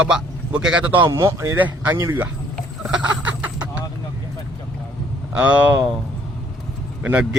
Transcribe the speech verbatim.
Bapak, bukan kata tomok ni deh, angin juga. Oh, kena